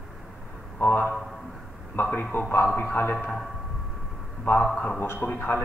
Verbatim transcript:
और बकरी को बाघ भी खा लेता है, बाघ खरगोश को भी खा लेता है।